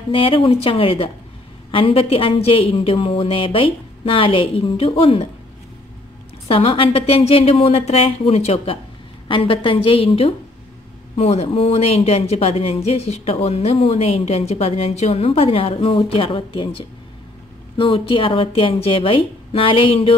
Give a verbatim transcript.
നേരെ ഗുണിച്ചങ്ങ് എഴുതുക. അൻപത്തി അഞ്ച് ഇൻറ്റു മൂന്ന് ബൈ നാല് ഇൻറ്റു ഒന്ന് സമം അൻപത്തി അഞ്ച് ഇൻറ്റു മൂന്ന് എത്ര ഗുണിച്ചോക്കുക. അൻപത്തഞ്ച് ഇൻറ്റു മൂന്ന് മൂന്ന് ഇൻറ്റു അഞ്ച് പതിനഞ്ച് ശിഷ്ട ഒന്ന് മൂന്ന് ഇൻറ്റു അഞ്ച് പതിനഞ്ച് ഒന്നും പതിനാറ് നൂറ്റി അറുപത്തി അഞ്ച് നൂറ്റി അറുപത്തി അഞ്ച് ബൈ നാല് ഇൻറ്റു